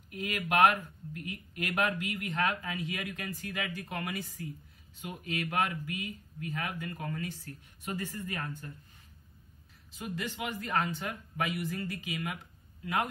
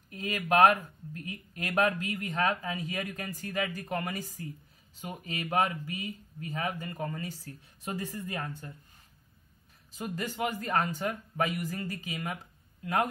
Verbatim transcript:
A bar B, A bar B we have, and here you can see that the common is C. So A bar B we have, then common is C. So this is the answer. So this was the answer by using the K-map. Now